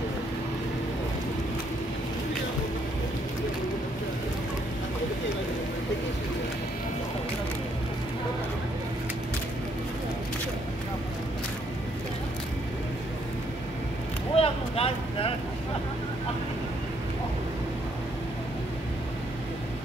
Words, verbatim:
뭐야, 난, 난.